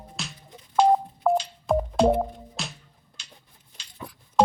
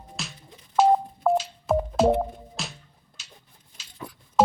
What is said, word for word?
(no speech)